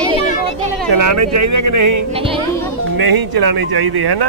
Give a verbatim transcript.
चलाने चाहिए कि नहीं? नहीं चलाने चाहिए है ना।